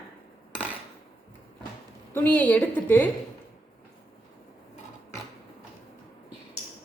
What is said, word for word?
துணியை எடுத்துட்டு